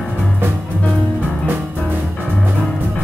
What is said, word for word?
(no speech)